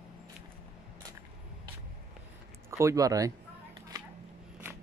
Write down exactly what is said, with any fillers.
khôi vào đấy